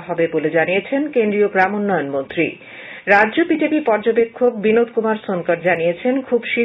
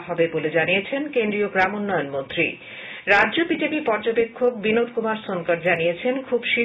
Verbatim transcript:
হবে বলে জানিয়েছেন কেন্দ্রীয় গ্রামোন্নয়ন মন্ত্রী। রাজ্য বিজেপি পর্যবেক্ষক বিনোদ কুমার সোনকর জানিয়েছেন খুব